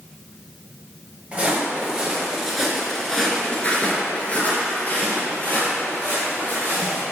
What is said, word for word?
(no speech)